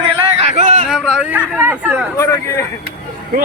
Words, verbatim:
Kailangan ako! Nabrawi na siya. Oro ki.